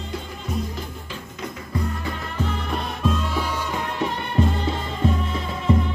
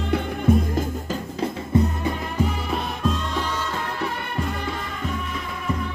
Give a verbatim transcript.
(no speech)